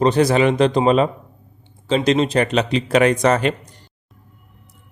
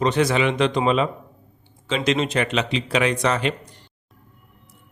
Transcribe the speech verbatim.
Process झाल्यानंतर तुम्हाला continue चॅटला click करायचं आहे.